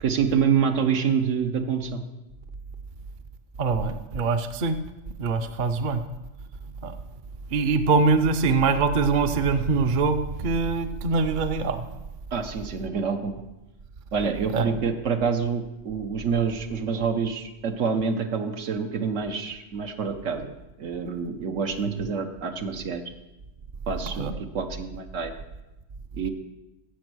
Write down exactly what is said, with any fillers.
que assim também me mata o bichinho de, da condução. Ora bem, eu acho que sim, eu acho que fazes bem. E, e pelo menos assim, mais vale teres um acidente no jogo que, que na vida real. Ah, sim, sim, na vida alguma. Olha, eu é. por, por acaso, os meus, os meus hobbies atualmente acabam por ser um bocadinho mais, mais fora de casa. Eu gosto muito de fazer artes marciais, faço kickboxing e Muay Thai. E